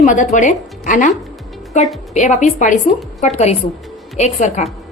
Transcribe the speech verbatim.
મદદ વડે આના કટ એવા પીસ પાડીશું, કટ કરીશું એક સરખા.